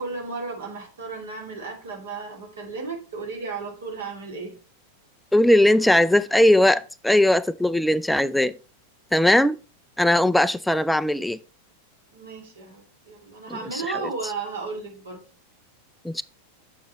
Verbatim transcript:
كل مرة ابقى محتارة ان اعمل اكلة ب- بكلمك تقولي لي على طول هعمل ايه. قولي اللي انت عايزاه في اي وقت، في اي وقت اطلبي اللي انت عايزاه. تمام. انا هقوم بقى اشوف انا بعمل ايه. ماشي يا حبيبتي، يلا انا ماشي يا هعملها حبيبتي. وهقول لك برضه.